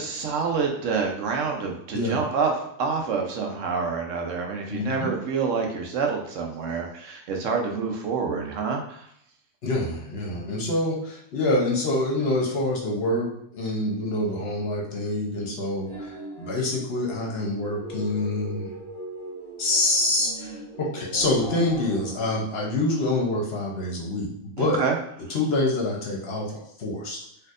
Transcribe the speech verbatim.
solid, uh, ground to to Yeah. jump off off of somehow or another. I mean, if you never Mhm. feel like you're settled somewhere, it's hard to move forward, huh? Yeah, yeah, and so yeah, and so, you know, as far as the work and, you know, the home life thing, and so basically I am working s okay, so the thing is, um, I usually only work five days a week, but Okay. the two days that I take off are forced.